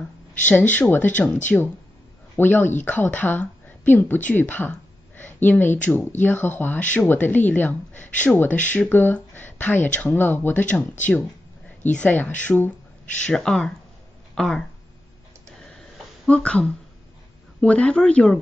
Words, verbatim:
神是我的拯救，我要倚靠他，并不惧怕，因为主耶和华是我的力量，是我的诗歌，他也成了我的拯救。以赛亚书十二二。Welcome, whatever you're